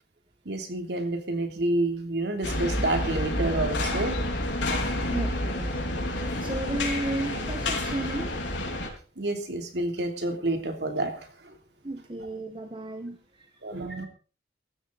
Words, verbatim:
Yes, we can definitely, you know, discuss that later also. Yeah. So we will catch up soon. Yes, yes, we'll catch up later for that. Okay, bye bye. Bye-bye.